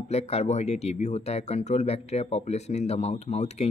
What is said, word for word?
Complex carbohydrate ये भी होता है। Control bacteria population in the mouth, mouth के